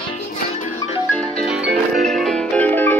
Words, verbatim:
(no speech)